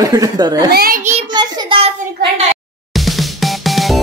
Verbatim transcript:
Magic plus